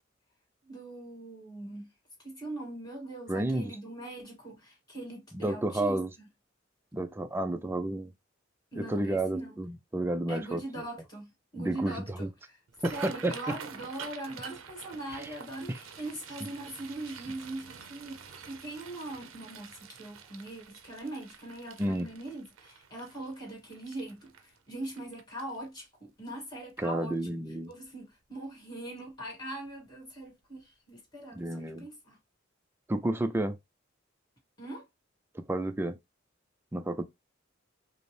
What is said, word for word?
Do esqueci o nome, meu Deus, aquele Friends? do médico que ele é doutor House. autista. doutor Ah, doutor House. Eu tô Não, esse ligado, não. tô, tô ligado do É médico Good autista. Doctor. The Good Good Doctor. Doctor. Sério, eu adoro, adoro o personagem, adoro. Eles fazem uma cirurgia, assim. E tem uma, uma moça que eu conheço, que ela é médica, né? E ela trabalha Hum, neles. Ela falou que é daquele jeito. Gente, mas é caótico. Na série é cara, Deus me caótico. O livre. povo assim, morrendo. Ai, ai, meu Deus, sério, eu fico desesperada Deus só me de livre. pensar. Tu cursa o quê? Hum? Tu faz o quê na faculdade?